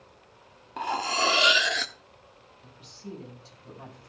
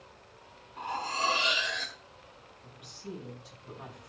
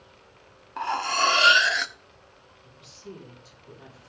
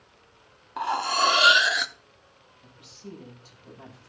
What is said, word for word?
Proceed to put my